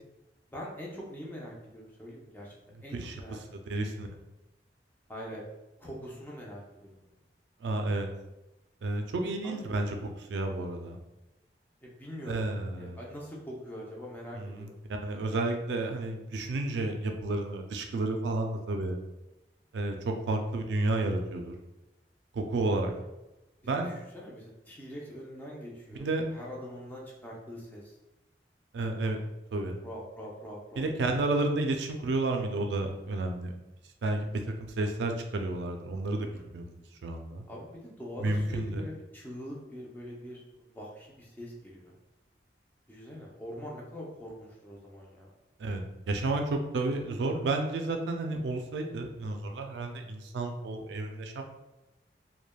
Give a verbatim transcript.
Ben en çok neyi merak ediyorum söyleyeyim mi gerçekten? En çok Dış merak yapısı, ettiğim şey. derisini. Hayır, hayır. Kokusunu merak ediyorum. A, evet. Eee, çok iyi değildir Nasıl bence kokuyor? kokusu ya bu arada. E, bilmiyorum. E, Eee, a nasıl kokuyor acaba merak ediyorum. ımm, yani özellikle, hani, düşününce yapılarını, dışkıları falan da tabii, eee, çok farklı bir dünya yaratıyordur koku olarak. Bir de Ben düşünsene mesela T-Rex önünden bir geçiyor. de Her adımından çıkarttığı ses. Eee, evet, tabii. Rov, rov, rov, Bir rov. de kendi aralarında iletişim kuruyorlar mıydı? O da önemli. İşte, belki birtakım sesler çıkarıyorlardır. Onları da bilmiyoruz şu anda. Abi bir de doğada Mümkün sürekli de. böyle bir çığlık, bir böyle bir vahşi bir ses geliyor. Düşünsene orman ne kadar korkmuştur o zaman ya. Evet, yaşamak çok tabii zor. Bence zaten, hani, olsaydı dinozorlar herhâlde insan o evrimleşen